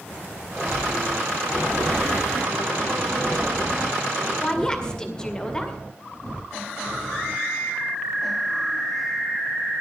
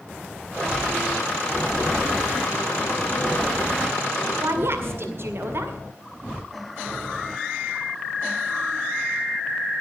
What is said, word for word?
Why, yes, didn't you know that?